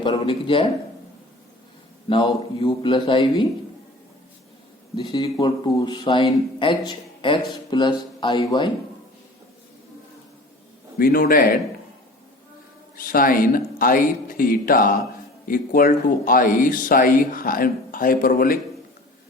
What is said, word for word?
hyperbolic z. Now u plus iv, this is equal to sin hx plus iy. We know that sin I theta equal to I psi hyperbolic